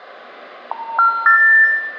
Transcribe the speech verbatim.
(no speech)